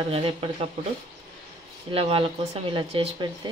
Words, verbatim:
కదా ఎప్పటికప్పుడు ఇలా వాళ్ళ కోసం ఇలా చేసి పెడితే